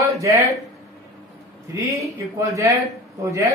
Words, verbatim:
z three equal z तो z